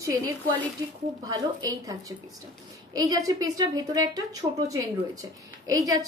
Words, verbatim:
চেনের কোয়ালিটি খুব ভালো। এই থাকছে পিসটা, এই যাচ্ছে পিসটা, ভেতরে একটা ছোট চেন রয়েছে। এই যাচ্ছে